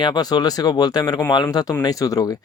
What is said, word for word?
यहाँ पर सोलह से को बोलते हैं मेरे को मालूम था तुम नहीं सुधरोगे।